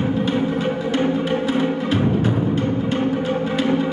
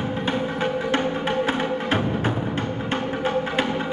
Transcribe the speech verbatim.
(no speech)